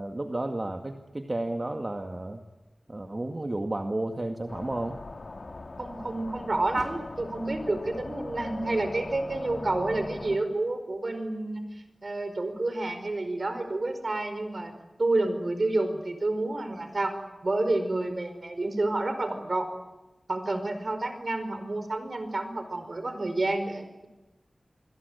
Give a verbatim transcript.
Lúc đó là cái cái trang đó là uh, muốn dụ bà mua thêm sản phẩm không? Không không không rõ lắm, tôi không biết được cái tính hay là cái cái cái nhu cầu hay là cái gì đó của của bên uh, chủ cửa hàng hay là gì đó hay chủ website, nhưng mà tôi là một người tiêu dùng thì tôi muốn là, là sao? Bởi vì người mẹ mẹ bỉm sữa họ rất là bận rộn, họ cần phải thao tác nhanh, họ mua sắm nhanh chóng, họ còn phải có thời gian để